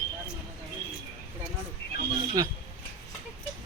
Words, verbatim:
ఇప్పుడు అన్నాడు